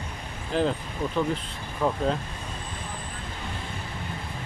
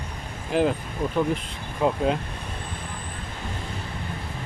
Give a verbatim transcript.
Evet, otobüs kafe.